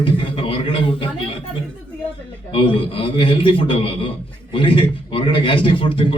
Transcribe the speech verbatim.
ಹೊರಗಡೆ ಊಟ ಹೌದು, ಅಂದ್ರೆ ಹೆಲ್ದಿ ಫುಡ್ ಅಲ್ವಾ ಅದು, ಬರೀ ಹೊರಗಡೆ ಗ್ಯಾಸ್ಟ್ರಿಕ್ ಫುಡ್ ತಿನ್ಕೊಂಡು